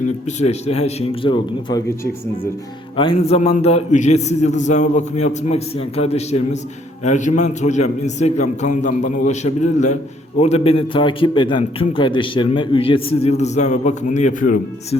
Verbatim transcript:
Günlük bir süreçte her şeyin güzel olduğunu fark edeceksinizdir. Aynı zamanda ücretsiz yıldızlarma bakımı yaptırmak isteyen kardeşlerimiz Ercüment Hocam Instagram kanalından bana ulaşabilirler. Orada beni takip eden tüm kardeşlerime ücretsiz yıldızlarma bakımını yapıyorum. Siz